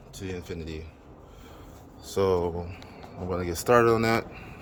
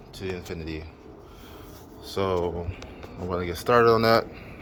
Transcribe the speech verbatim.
to the infinity. So I'm going to get started on that.